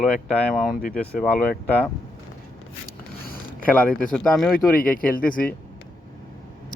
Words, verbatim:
ভালো একটা অ্যামাউন্ট দিতেছে, ভালো একটা খেলা দিতেছে। তো আমি ওই তরিকায় খেলতেছি।